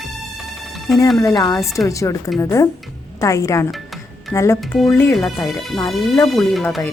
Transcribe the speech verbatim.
ഇനി നമ്മൾ ലാസ്റ്റ് ഒഴിച്ച് കൊടുക്കുന്നത് തൈരാണ്. നല്ല പുളിയുള്ള തൈര്, നല്ല പുളിയുള്ള തൈര്.